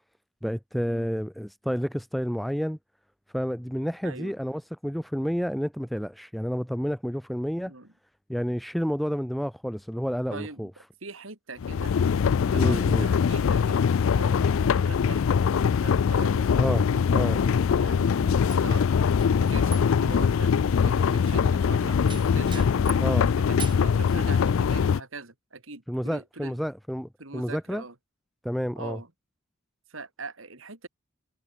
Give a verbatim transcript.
بقت ستايل لك ستايل معين. فمن الناحيه دي ايوه. انا واثق مليون في الميه ان انت ما تقلقش، يعني انا بطمنك مليون في الميه. مم. يعني شيل الموضوع ده من دماغك خالص، اللي هو القلق طيب، والخوف. في حتة كده بس مم. مم. في حتة كده ممكن نركز عليها جدا. اه. اه. الجسم الجسم والروح والشكل ان انت اه. بتدخل وتخرج عن المواعيد وهكذا، اكيد في المذا طول في طول المذا في الم- في في المذاكرة. المذاكره. اه. تمام. اه. اه. فالحته